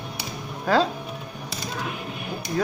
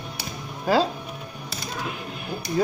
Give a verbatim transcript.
He?